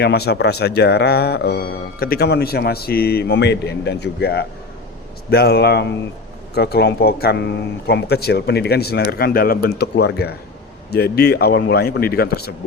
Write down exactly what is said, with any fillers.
Masa prasejarah, eh, ketika manusia masih nomeden dan juga dalam kekelompokan kelompok kecil, pendidikan diselenggarakan dalam bentuk keluarga. Jadi awal mulanya pendidikan tersebut